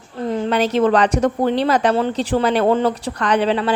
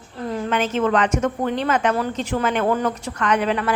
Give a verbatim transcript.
মানে কি বলবো, আজকে তো পূর্ণিমা, তেমন কিছু মানে অন্য কিছু খাওয়া যাবে না, মানে